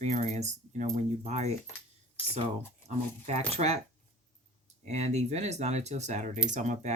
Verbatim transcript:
experience, you know, when you buy it. So I'm going to backtrack. And the event is not until Saturday, so I'm going to back